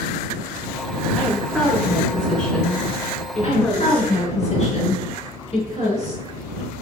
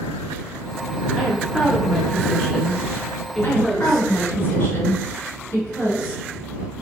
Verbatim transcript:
I am proud of my position. I am proud of my position because